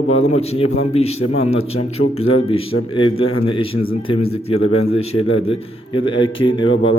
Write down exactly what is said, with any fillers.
bağlamak için yapılan bir işlemi anlatacağım. Çok güzel bir işlem. Evde hani eşinizin temizlik ya da benzeri şeylerde ya da erkeğin eve bağlamak